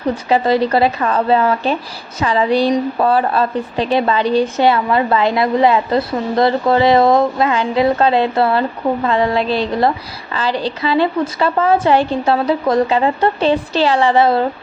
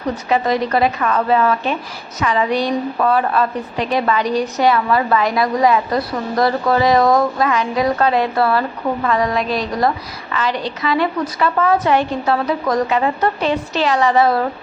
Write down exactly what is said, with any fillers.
ফুচকা তৈরি করে খাওয়াবে আমাকে। সারাদিন পর অফিস থেকে বাড়ি এসে আমার বায়নাগুলো এত সুন্দর করে ও হ্যান্ডেল করে, তো আমার খুব ভালো লাগে এগুলো। আর এখানে ফুচকা পাওয়া যায়, কিন্তু আমাদের কলকাতার তো টেস্টই আলাদা, ওর